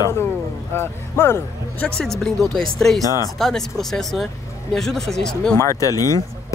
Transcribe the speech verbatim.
Mano, ah, mano, já que você desblindou o tua S três, ah. você tá nesse processo, né? Me ajuda a fazer isso no meu? Martelinho.